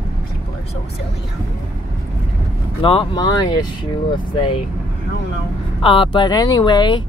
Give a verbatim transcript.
People are so silly. Not my issue if they... I don't know. Uh, but anyway...